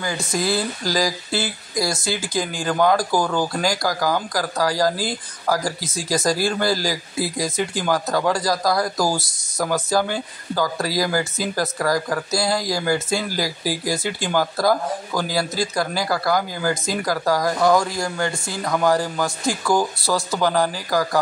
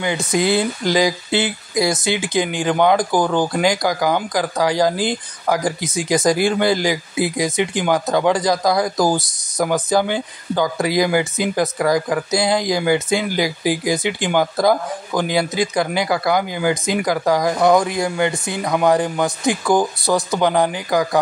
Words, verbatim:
Medicine lactic acid के निर्माण को रोकने का काम करता है। यानी अगर किसी के शरीर में लैक्टिक एसिड की मात्रा बढ़ जाता है तो उस समस्या में डॉक्टर ये मेडिसिन प्रेस्क्राइब करते हैं। ये मेडिसिन लैक्टिक एसिड की मात्रा को नियंत्रित करने का काम ये मेडिसिन करता है और ये मेडिसिन हमारे मस्तिष्क को स्वस्थ बनाने का काम